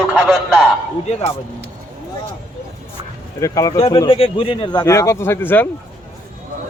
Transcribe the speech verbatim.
খাবেন না উঠে যাবেন এটা কালারটা সুন্দর দেখে ঘুরে নিয়ে যাবেন এটা কত চাইতেছেন